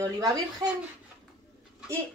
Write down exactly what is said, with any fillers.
oliva virgen y